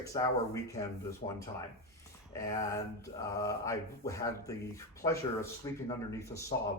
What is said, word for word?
six-hour weekend this one time. And uh, I had the pleasure of sleeping underneath a saw